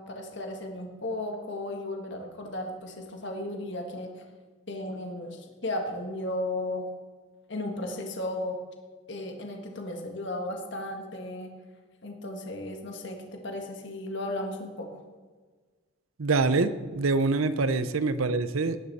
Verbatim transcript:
para esclarecerme un poco y volver a recordar pues esta sabiduría que, eh, que he aprendido en un proceso eh, en el que tú me has ayudado bastante. Entonces, no sé, ¿qué te parece si lo hablamos un poco? Dale, de una me parece, me parece.